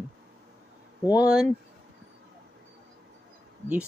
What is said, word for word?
one, leave